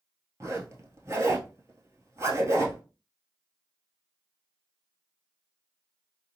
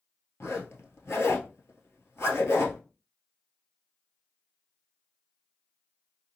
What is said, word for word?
(no speech)